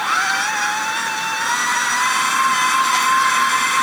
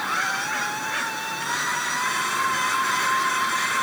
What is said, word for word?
(no speech)